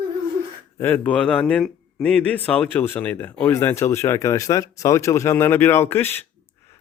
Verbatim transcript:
Evet, bu arada annen neydi? Sağlık çalışanıydı. O yüzden evet. çalışıyor arkadaşlar. Sağlık çalışanlarına bir alkış.